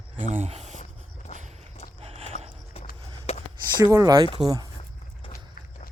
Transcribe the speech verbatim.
음, 시골 라이프